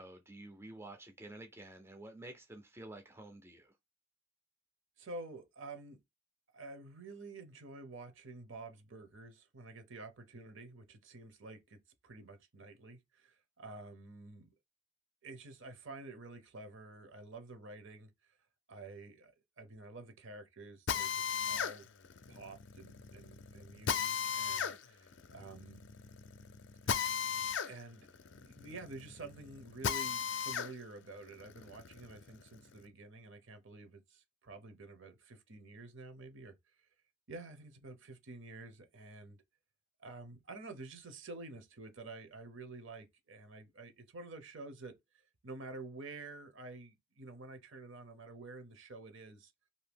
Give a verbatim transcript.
Oh, do you rewatch again and again, and what makes them feel like home to you? So, um, I really enjoy watching Bob's Burgers when I get the opportunity, which it seems like it's pretty much nightly. Um, it's just I find it really clever. I love the writing. I I mean, I love the characters. They're just all popped and and and unique, and, um and yeah, there's just something really familiar about it. I've been watching it, I think, since the beginning, and I can't believe it's probably been about fifteen years now, maybe, or yeah, I think it's about fifteen years, and, um, I don't know, there's just a silliness to it that I I really like, and I I it's one of those shows that no matter where I you know, when I turn it on, no matter where in the show it is,